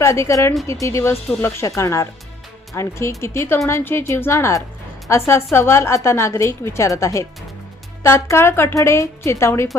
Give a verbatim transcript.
प्राधिकरण किती दिवस दुर्लक्ष करणार? आणखी किती तरुणांचे जीव जाणार असा सवाल आता नागरिक विचारत आहेत. तात्काळ कठडे, चेतावणी